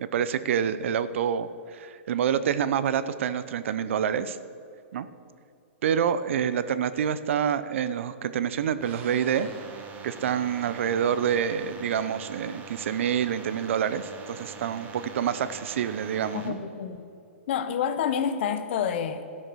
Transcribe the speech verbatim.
Me parece que el, el auto, el modelo Tesla más barato está en los treinta mil dólares, ¿no? Pero eh, la alternativa está en los que te mencioné, los B Y D, que están alrededor de, digamos, eh, quince mil, veinte mil dólares. Entonces están un poquito más accesibles, digamos, ¿no? No, igual también está esto de